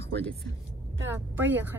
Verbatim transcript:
находится. Так, поехали.